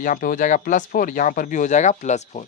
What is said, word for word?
यहाँ पे हो जाएगा प्लस फोर, यहाँ पर भी हो जाएगा प्लस फोर।